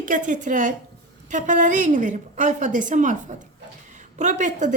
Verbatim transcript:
Diqqət yetirək. Təpələri eyni verib. Alfa desəm alfadır. Bura beta